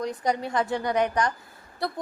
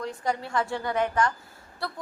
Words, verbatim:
પોલીસકર્મી હાજર ન રહેતા તો